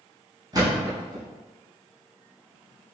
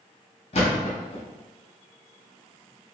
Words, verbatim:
(no speech)